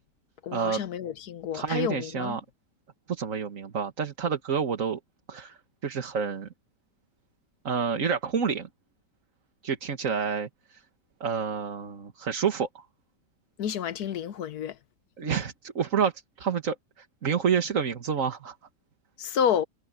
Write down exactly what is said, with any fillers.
我好呃，像没有听过，他有他有名吗？点像，不怎么有名吧，但是他的歌我都就是很，呃，有点空灵，就听起来，呃，很舒服。你喜欢听灵魂乐我不知道他们叫灵魂乐是个名字吗？？Soul